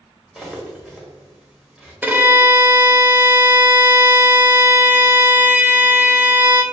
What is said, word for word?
(no speech)